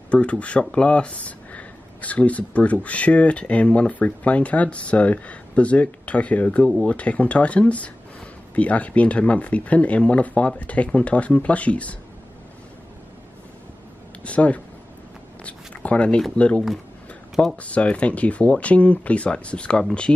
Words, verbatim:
brutal shot glass, exclusive brutal shirt, and one of three playing cards, so Berserk, Tokyo Ghoul, or Attack on Titans, the Archibiento monthly pin, and one of five Attack on Titan plushies. So, it's quite a neat little box, so thank you for watching. Please like, subscribe and share.